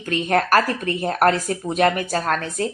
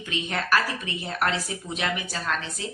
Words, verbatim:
प्रिय है, अति प्रिय है और इसे पूजा में चढ़ाने से